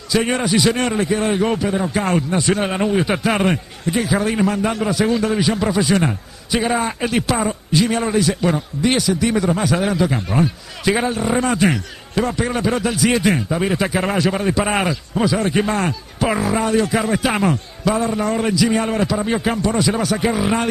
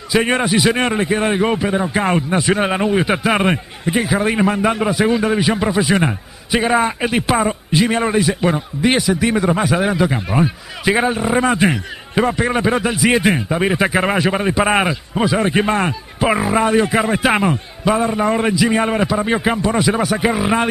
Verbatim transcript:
Señoras y señores, le queda el golpe de knockout. Nacional Danubio esta tarde aquí en Jardines, mandando la segunda división profesional. Llegará el disparo. Jimmy Álvarez dice, bueno, diez centímetros más adelante a campo, ¿eh? Llegará el remate. Le va a pegar la pelota al siete. También está Carballo para disparar. Vamos a ver quién va. Por Radio Carva estamos. Va a dar la orden Jimmy Álvarez para medio campo. No se le va a sacar nadie.